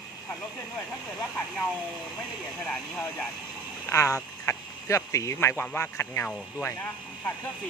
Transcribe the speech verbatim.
ขัดลบเส้นด้วยถ้าเกิดว่าขัดเงาไม่ละเอียดขนาดนี้ครับอาจารย์อ่าขัดเคลือบสีหมายความว่าขัดเงาด้วยนะขัดเคลือบสี